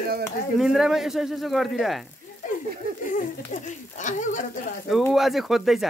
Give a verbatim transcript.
निन्द्रामा यसो यसो गर्दिरा ऊ अझै खोज्दैछ